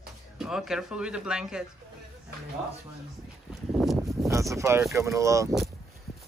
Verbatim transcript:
Oh, careful with the blanket. And then this one. How's the fire coming along?